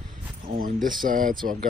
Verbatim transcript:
on this side. So I've got